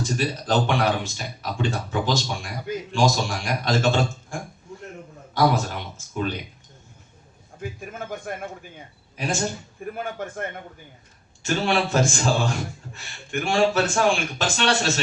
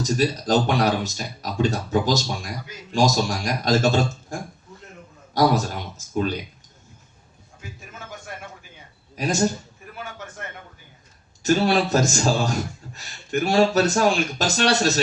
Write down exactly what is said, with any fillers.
பிடிச்சது, லவ் பண்ண ஆரம்பிச்சிட்டேன். அப்படிதான் ப்ரப்போஸ் பண்ணேன், நோ சொன்னாங்க. அதுக்கப்புறம் ஆமாம் சார், ஆமாம் ஸ்கூல்லேயே. திருமண பரிசா என்ன கொடுத்தீங்க? என்ன சார்? திருமண பரிசா என்ன கொடுத்தீங்க? திருமண பரிசா திருமண பரிசா அவங்களுக்கு பர்சனலாக சில